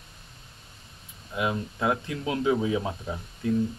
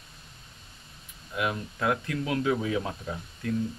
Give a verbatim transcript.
তারা তিন বন্ধু বইয়া মাত্রা তিন